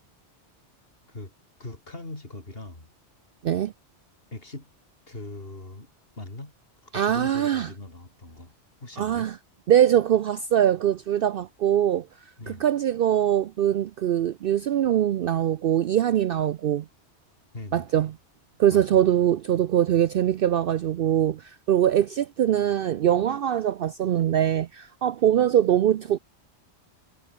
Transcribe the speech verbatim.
그 극한 직업이랑 네. 엑시트 맞나? 아까 두 번째로 아, 마지막 나왔던 거 혹시 아세요? 아, 네, 저 그거 봤어요. 그거 둘 다 봤고, 네, 극한 직업은 그 류승룡 나오고, 이한이 나오고, 네네네, 맞죠? 그래서 맞아요. 저도, 저도 그거 되게 재밌게 봐가지고, 그리고 엑시트는 영화관에서 봤었는데, 아, 보면서 너무 저,